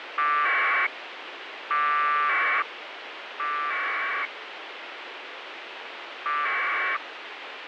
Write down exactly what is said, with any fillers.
(no speech)